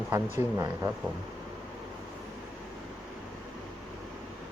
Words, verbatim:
พันชิ่งหน่อยครับผม